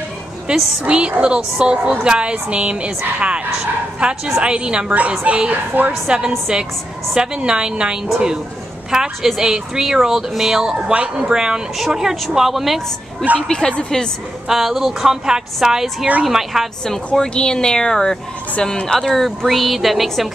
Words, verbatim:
This sweet little soulful guy's name is Patch. Patch's I D number is A four seven six seven nine nine two. Patch is a three-year-old male white and brown short-haired Chihuahua mix. We think because of his uh, little compact size here, he might have some Corgi in there or some other breed that makes him